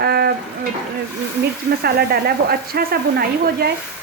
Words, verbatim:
मिर्च मसाला डाला है वो अच्छा सा बुनाई हो जाए